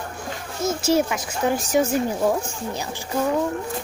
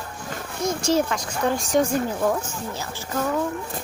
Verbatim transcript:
И черепашка, которая все замело, снежком.